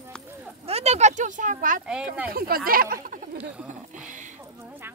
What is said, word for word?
Đừng có chụp xa quá. Ê, này, không có dép.